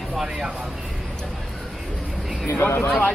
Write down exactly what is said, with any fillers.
你说就出来。